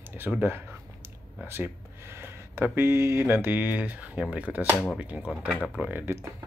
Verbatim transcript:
Ya sudah, nasib. Tapi nanti yang berikutnya saya mau bikin konten upload edit